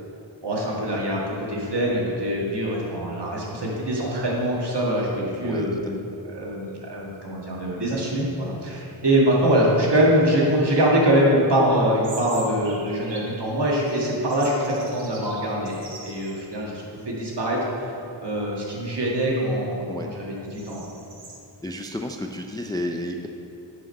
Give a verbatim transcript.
Oh, c'est un peu là, il y a un peu côté flemme, il y a côté vivre enfin la responsabilité des entraînements, tout ça, voilà, je pouvais plus, Ouais, heu, totalement. hem, hem, comment dire? Le les assumer, voilà et maintenant, voilà, donc je suis quand même j'ai con j'ai gardé quand même une part, heu, une part de de jeune adulte en moi et je et cette part-là, je suis très content de l'avoir gardée et au final, j'ai surtout fait disparaître, heu, ce qui me gênait quand quand Ouais. j'avais dix-huit ans, quoi. Et justement, ce que tu dis, c'est